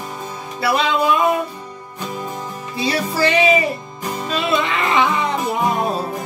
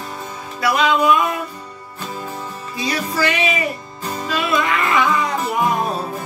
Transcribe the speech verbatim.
No, I won't be afraid. No, I won't.